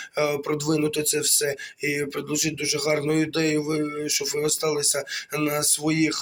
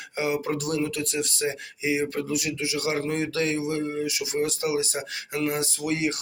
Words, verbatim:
продвинути це все і предложити дуже гарну ідею, щоб ви залишилися на своїх